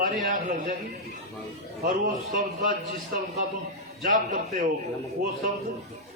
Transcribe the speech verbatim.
हमारी आँख लग जाएगी और वो शब्द जिस शब्द का तुम जाप करते हो वो शब्द